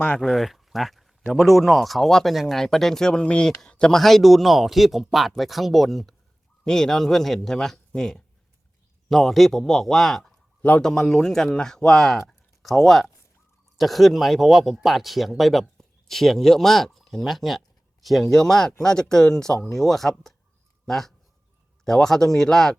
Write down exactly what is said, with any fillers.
มากๆเลยนะเดี๋ยวมาดูหน่อเขาว่าเป็นยังไงประเด็นคือมันมีจะมาให้ดูหน่อที่ผมปาดไว้ข้างบนนี่นะเพื่อนเห็นใช่ไหมนี่หน่อที่ผมบอกว่าเราจะมาลุ้นกันนะว่าเขาอะจะขึ้นไหมเพราะว่าผมปาดเฉียงไปแบบเฉียงเยอะมากเห็นไหมเนี่ยเฉียงเยอะมากน่าจะเกินสองนิ้วอะครับนะแต่ว่าเขาจะมีราก